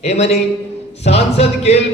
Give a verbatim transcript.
ఏమని? సాంసద్ ఖేల్